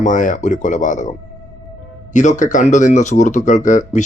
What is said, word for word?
മായ ഒരു കൊലപാതകം. ഇതൊക്കെ കണ്ടുനിന്ന സുഹൃത്തുക്കൾക്ക്